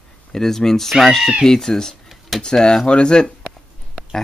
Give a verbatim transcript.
It has been smashed to pieces. It's uh, what is it?